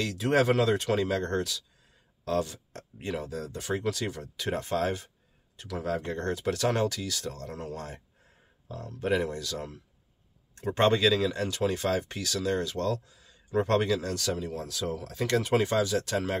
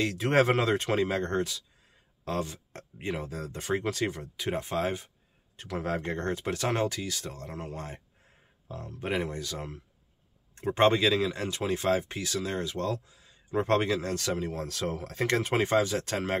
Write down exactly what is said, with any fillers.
They do have another twenty megahertz of, you know, the, the frequency for two point five, two point five gigahertz, but it's on L T E still. I don't know why. Um, but anyways, um, we're probably getting an N twenty-five piece in there as well. And we're probably getting N seventy-one. So I think N twenty-five is at ten megahertz.